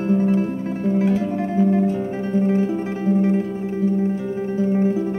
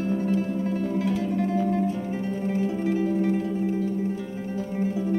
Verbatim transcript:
(no speech)